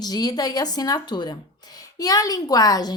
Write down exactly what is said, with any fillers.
medida e assinatura. E a linguagem